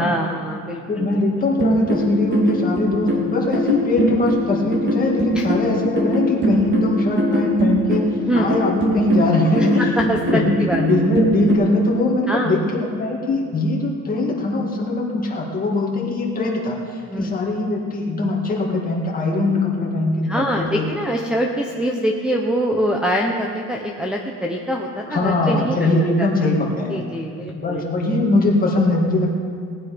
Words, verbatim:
हाँ, हाँ, बिल्कुल। मैं देखता हूँ पुरानी तस्वीरें, उनके सारे दोस्त बस ऐसे ही पेड़ के पास तस्वीर खिंचाए, लेकिन सारे ऐसे लग रहे हैं कि कहीं एकदम शर्ट पैंट पहन के हुँ। आए हम कहीं जा रहे हैं सच्ची बात है। बिज़नेस डील करने। तो वो मेरे को हाँ। देख के लगता है कि ये जो ट्रेंड था ना उस समय मैं पूछा तो वो बोलते हैं कि ये ट्रेंड था कि हुँ। सारे ही व्यक्ति एकदम अच्छे कपड़े पहन के आयरन्ड कपड़े पहन के हाँ, निकलते थे। देखिए ना शर्ट की स्लीव्स देखिए वो अ, आयरन करने का एक अलग ही तरीका होता था, हर कोई हाँ, नहीं रख सही पाता एकदम था। सही पकड़े हैं। जी, जी, बिल्कुल। बस वही मुझे पसंद है, मुझे लग